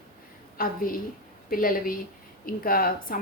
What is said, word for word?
అవి పిల్లలవి ఇంకా